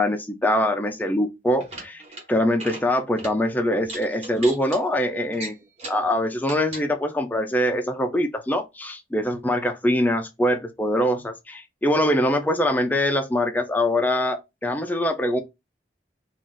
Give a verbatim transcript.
necesitaba darme ese lujo. Claramente estaba, pues, dame ese, ese, ese lujo, ¿no? En, en, a, a veces uno necesita, pues, comprarse esas ropitas, ¿no? De esas marcas finas, fuertes, poderosas. Y bueno, mire, no me pues solamente las marcas. Ahora, déjame hacer una pregunta.